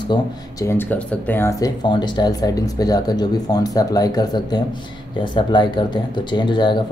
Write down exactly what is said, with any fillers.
को चेंज कर सकते हैं। यहाँ से फ़ॉन्ट स्टाइल सेटिंग्स पे जाकर जो भी फ़ॉन्ट से अप्लाई कर सकते हैं। जैसे अप्लाई करते हैं तो चेंज हो जाएगा।